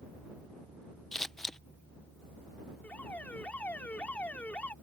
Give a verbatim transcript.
(no speech)